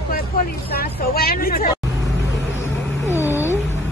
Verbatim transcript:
police are so when